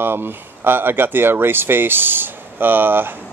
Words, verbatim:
Um, I, I got the uh, Race Face uh,